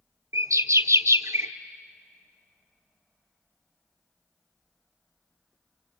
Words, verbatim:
(no speech)